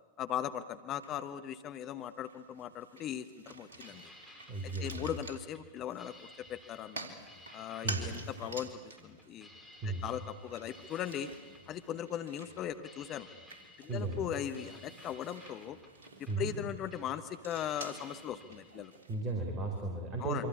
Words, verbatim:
ఆహ్, బాధపడతారు. నాకు ఆ రోజు విషయం ఏదో మాట్లాడుకుంటూ, మాట్లాడుకుంటూ ఈ సందర్భం వచ్చిందండి. అయితే అయ్యో! మూడు గంటల సేపు పిల్లవాడిని అలా కూర్చోపెడతారన్న ఆహ్, ఇది ఎంత ప్రభావం చూపిస్తుంది. అది హ్మ్. చాలా తప్పు కదా! ఇప్పుడు చూడండి అది కొందరు కొందరు న్యూస్‌లో ఎక్కడో చూసాను. పిల్లలకు నిజంగా. ఇవి అడిక్ట్ అవ్వడంతో హ్మ్. విపరీతమైనటువంటి మానసిక సమస్యలు వస్తున్నాయి పిల్లలకు. నిజంగానే వాస్తవం అది. అంటే అవునండి.